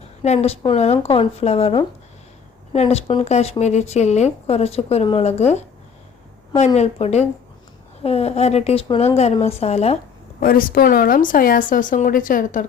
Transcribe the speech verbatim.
രണ്ട് സ്പൂണോളം കോൺഫ്ലവറും രണ്ട് സ്പൂൺ കാശ്മീരി ചില്ലി, കുറച്ച് കുരുമുളക്, മഞ്ഞൾപ്പൊടി, അര ടീസ്പൂണോളം ഗരം മസാല, ഒരു സ്പൂണോളം സോയാ സോസും കൂടി ചേർത്ത്